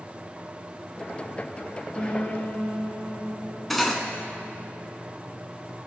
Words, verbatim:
(no speech)